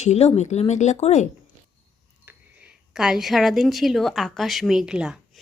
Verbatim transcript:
ছিল মেঘলা মেঘলা করে। কাল সারাদিন ছিল আকাশ মেঘলা,